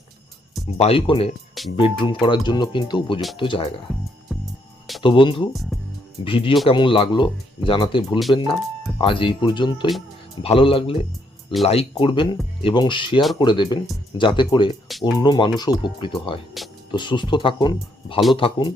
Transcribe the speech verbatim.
বায়ুকোণে bedroom করার জন্য কিন্তু উপযুক্ত জায়গা। তো বন্ধু, ভিডিও কেমন লাগলো জানাতে ভুলবেন না। আজ এই পর্যন্তই। ভালো লাগলে লাইক করবেন এবং শেয়ার করে দেবেন, যাতে করে অন্য মানুষও উপকৃত হয়। তো সুস্থ থাকুন, ভালো থাকুন।